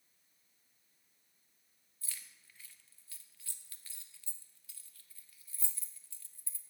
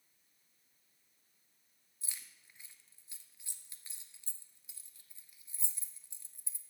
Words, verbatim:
(no speech)